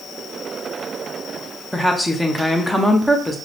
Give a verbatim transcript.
Perhaps you think I am come on purpose